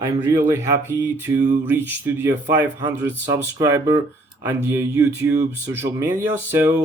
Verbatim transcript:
I'm really happy to reach to the five hundred subscriber on the YouTube social media. So